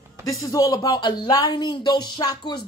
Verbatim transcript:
This is all about aligning those chakras